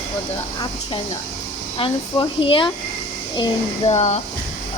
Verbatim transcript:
for the up channel. And for here in the